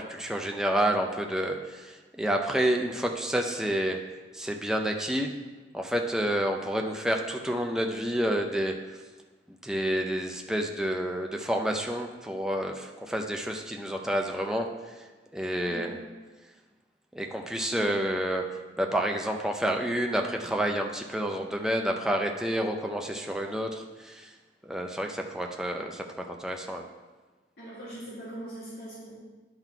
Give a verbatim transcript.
culture générale, un peu de... Et après, une fois que ça c'est c'est bien acquis, en fait, euh, on pourrait nous faire tout au long de notre vie euh, des, des, des espèces de, de formations pour euh, qu'on fasse des choses qui nous intéressent vraiment et, et qu'on puisse, euh, bah, par exemple, en faire une, après travailler un petit peu dans un domaine, après arrêter, recommencer sur une autre. Euh, c'est vrai que ça pourrait être, ça pourrait être intéressant. Ouais. Alors, je sais pas comment ça se passe.